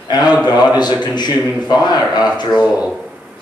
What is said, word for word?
Our God is a consuming fire, after all.